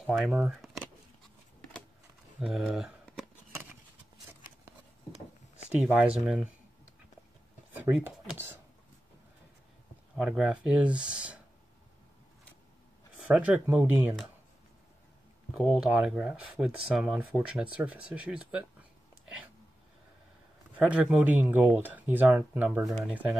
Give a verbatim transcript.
Climber. Uh, Steve Yzerman, three points. Autograph is Frederick Modine. Gold autograph with some unfortunate surface issues, but eh. Frederick Modine gold. These aren't numbered or anything.